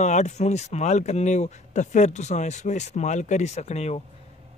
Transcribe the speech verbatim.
आठ फोन इस्तेमाल करने हो तो फिर तुसां इस इस्तेमाल करी सकने हो।